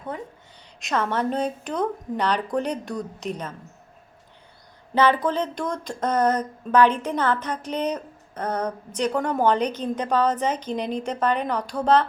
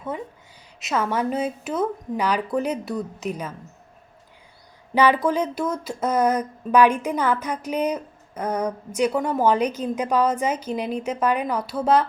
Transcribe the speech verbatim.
এখন সামান্য একটু নারকোলের দুধ দিলাম। নারকোলের দুধ বাড়িতে না থাকলে যে কোনো মলে কিনতে পাওয়া যায়, কিনে নিতে পারেন, অথবা